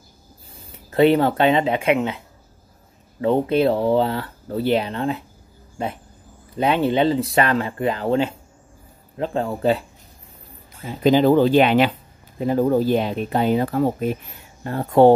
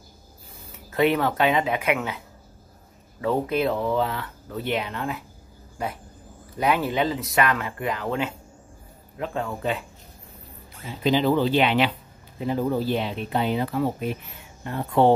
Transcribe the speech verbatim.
Khi mà cây nó đã khăn này, đủ cái độ độ già nó này, đây lá như lá linh sa mà hạt gạo này, rất là ok. À, khi nó đủ độ già nha, khi nó đủ độ già thì cây nó có một cái nó khô